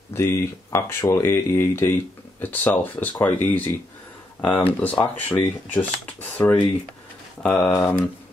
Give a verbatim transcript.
the actual eighty E D itself is quite easy. Um, there's actually just three um,